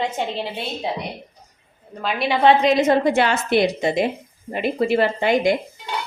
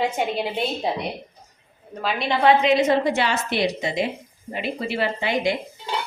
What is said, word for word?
ಪಚರಿಗೆನೆ ಬೇಯ್ತದೆ. ಮಣ್ಣಿನ ಪಾತ್ರೆಯಲ್ಲಿ ಸ್ವಲ್ಪ ಜಾಸ್ತಿ ಇರ್ತದೆ. ನೋಡಿ ಕುದಿ ಬರ್ತಾ ಇದೆ.